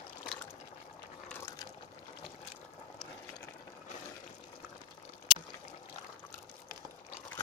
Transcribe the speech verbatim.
(no speech)